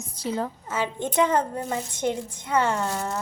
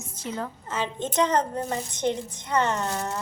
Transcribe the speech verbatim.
ছিল। আর এটা হবে মাছের ঝাল।